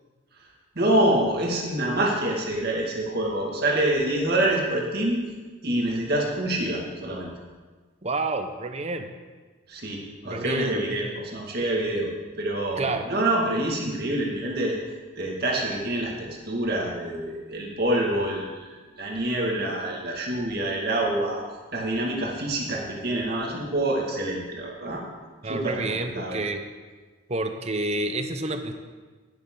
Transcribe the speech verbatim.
No, es una magia ese, ese juego. Sale diez dólares por Steam y necesitas un giga solamente. Wow, re bien, Sí, re cuestiones de bien. video, o sea, no llega de video. Pero, Claro. no, no, pero ahí es increíble el nivel de, de detalle que tienen las texturas, de- el polvo, el- la niebla, la lluvia, el agua, las dinámicas físicas que tiene. No, es un juego excelente, la verdad. No, re Súper bien, recomendable. porque, porque esa es una